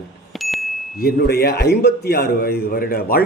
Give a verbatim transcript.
என்னுடைய ஐம்பத்தி ஆறு வயது வருட வாழ்க்கை